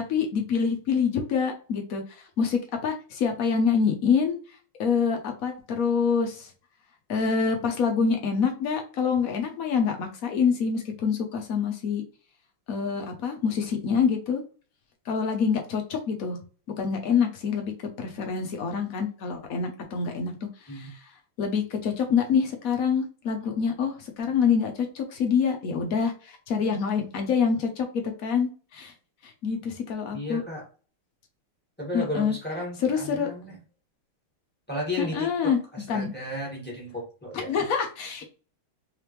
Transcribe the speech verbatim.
tapi dipilih-pilih juga gitu. Musik apa siapa yang nyanyiin eh, apa terus eh, pas lagunya enak gak? Kalau nggak enak mah ya nggak maksain sih meskipun suka sama si eh, apa musisinya gitu. Kalau lagi nggak cocok gitu, bukan nggak enak sih, lebih ke preferensi orang kan. Kalau enak atau nggak enak tuh lebih ke cocok nggak nih sekarang lagunya. Oh sekarang lagi nggak cocok sih dia, ya udah cari yang lain aja yang cocok gitu kan. Gitu sih kalau aku. Iya kak. Tapi lagu-lagu uh, sekarang seru-seru. Apalagi yang di TikTok, astaga, dijadiin koplo ya.